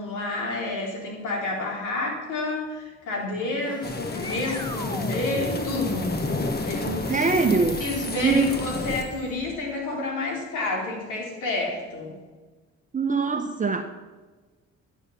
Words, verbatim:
Lá, eh, você tem que pagar barraca, cadeira, mesa pra comer, tudo. Sério? Eles verem que você é turista e ainda cobra mais caro, tem que ficar esperto. Nossa,